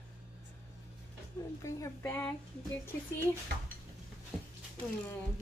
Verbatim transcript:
Bring her back. Here, Kissy. Mm.